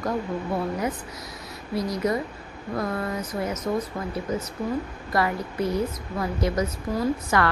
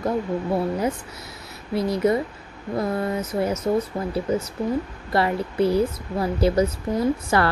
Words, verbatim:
boneless, vinegar, uh, soya sauce one tablespoon, garlic paste one tablespoon, salt.